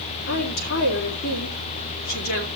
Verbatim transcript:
I am tired, I think. She gently